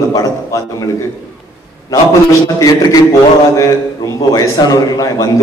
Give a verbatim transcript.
படத்தை பார்த்தவங்களுக்கு நாற்பது வருஷமா தியேட்டருக்கே போகாத ரொம்ப வயசானவர்கள்லாம் வந்து